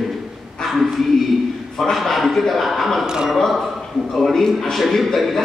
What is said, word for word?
اعمل فيه ايه؟ فراح بعد كده بقى عمل قرارات وقوانين عشان يبدا